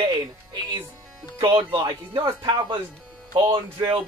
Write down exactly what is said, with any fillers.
It is godlike. He's not as powerful as Horndrill,